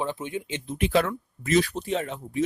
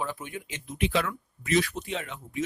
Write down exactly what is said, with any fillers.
করা প্রয়োজন। এর দুটি কারণ, বৃহস্পতি আর রাহু।